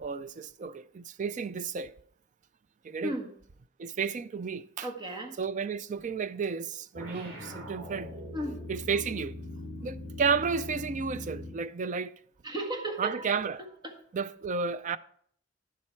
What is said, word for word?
Oh, this is okay. It's facing this side. You getting? Hmm. It's facing to me. Okay. So when it's looking like this, when you sit in front, it's facing you. The camera is facing you itself, like the light, not the camera. The uh, app